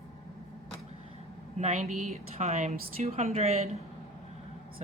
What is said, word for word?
ninety times two hundred.